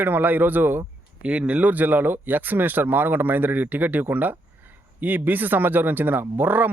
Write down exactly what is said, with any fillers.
వల్ల ఈరోజు ఈ నెల్లూరు జిల్లాలో ex minister Manugunta Mahender Reddy ticket ఇవ్వకుండా ఈ బీసీ సమాజ వర్గానికి చెందిన బుర్ర